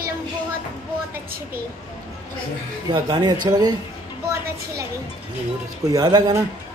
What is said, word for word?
Film बहुत बहुत अच्छी थी। क्या गाने अच्छे लगे? बहुत अच्छी लगी। कोई याद है गाना?